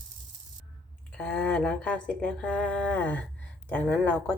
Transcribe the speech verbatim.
ค่ะล้างข้าวเสร็จแล้วค่ะจากนั้นเราก็